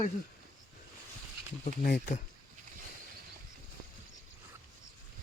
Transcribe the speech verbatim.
बघ नाही तर